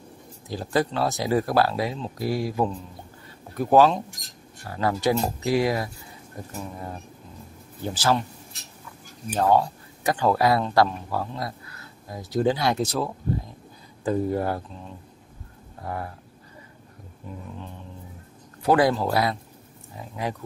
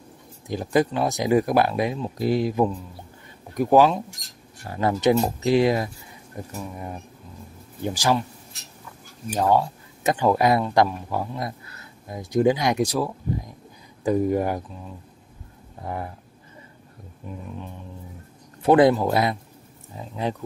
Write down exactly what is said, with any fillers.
thì lập tức nó sẽ đưa các bạn đến một cái vùng, một cái quán à, nằm trên một cái uh, dòng sông nhỏ, cách Hội An tầm khoảng uh, chưa đến hai cây số. Từ uh, uh, phố đêm Hội An, ngay khu